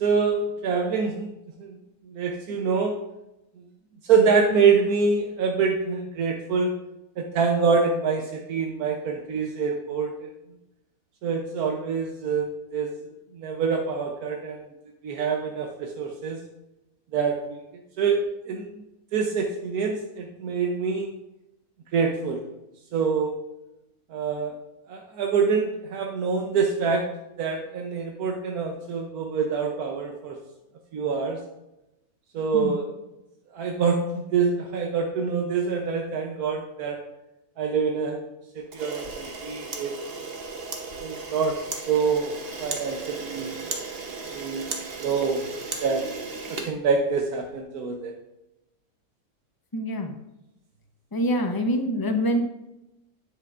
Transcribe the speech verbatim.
So traveling lets you know. So that made me a bit grateful. And thank God in my city, in my country's airport. So it's always uh, there's never a power cut, and we have enough resources that we can. So in this experience, it made me grateful. So uh, I, I wouldn't have known this fact that an airport can also go without power for s- a few hours. So I got this. I got to know this, and I thank God that I live in a city or a country which is not so financially mm, low that a thing like this happens over there. Yeah. Uh, yeah, I mean, uh, when